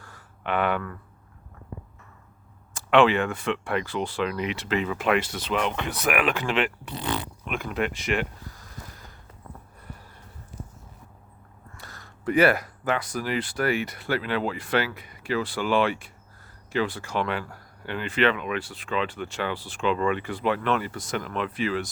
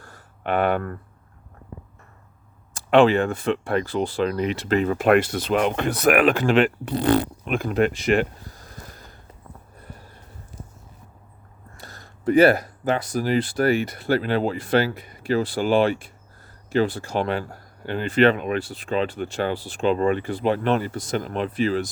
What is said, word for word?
Um, oh yeah, the foot pegs also need to be replaced as well, because they're looking a bit, looking a bit shit. But yeah, that's the new Steed. Let me know what you think. Give us a like, give us a comment, and if you haven't already subscribed to the channel, subscribe already, because like ninety percent of my viewers